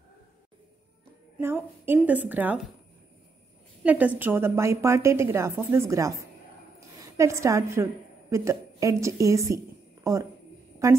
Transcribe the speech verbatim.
Now in this graph, let us draw the bipartite graph of this graph. Let's start with the edge A C, or